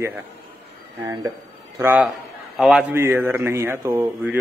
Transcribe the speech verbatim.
ये है एंड थोड़ा आवाज भी इधर नहीं है तो वीडियो